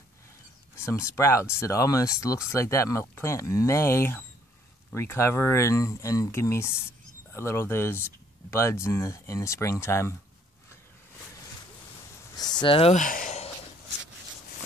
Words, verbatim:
some sprouts. It almost looks like that milk plant may recover and, and give me a little of those buds in the in the springtime. So